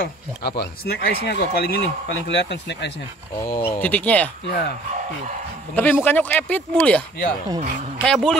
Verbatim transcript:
Apa? Snake eyes-nya kok paling ini, paling kelihatan snake eyes-nya. Oh. Titiknya ya? Iya. Tuh. Tapi mukanya kok kayak pitbull ya? Iya. Kayak bully.